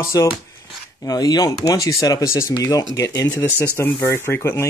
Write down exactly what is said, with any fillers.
Also, you know, you don't, once you set up a system, you don't get into the system very frequently.